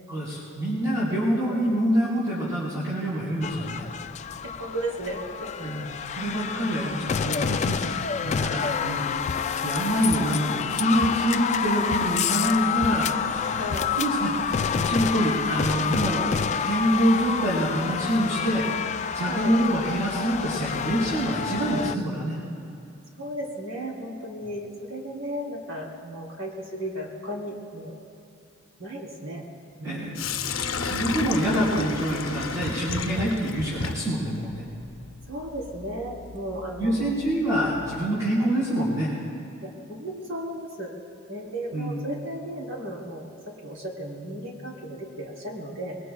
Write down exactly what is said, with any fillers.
そうです。みんなが平等に問題を持ってれば多分酒の量も減るんですよね。本当ですね。そればっかりやりましたね。山に気をつけることにいかないから、いいですね。きちんと健康状態の話をして、酒の量を減らすって練習が一番ですね、これはね。そうですね、本当に。それがね、なんかもう解決する以外他にないですね。ね。それでも嫌だっていうことだったら一緒にいけないっていうしかないですもんね、もうね。そうですね。もうあの優先順位は自分の健康ですもんね。いや、本当にそう思います。ね、で、もうそれでね、なんだろう、もうさっきおっしゃったように人間関係ができていらっしゃるので、